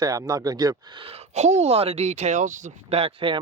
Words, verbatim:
that. I'm not going to give a whole lot of details. The back family.